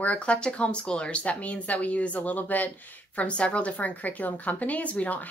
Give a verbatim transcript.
We're eclectic homeschoolers. That means that we use a little bit from several different curriculum companies. We don't